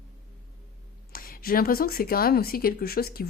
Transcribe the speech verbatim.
J'ai l'impression que c'est quand même aussi quelque chose qui